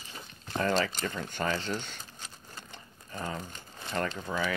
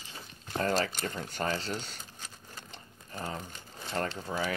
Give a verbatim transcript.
I like different sizes. Um, I like a variety.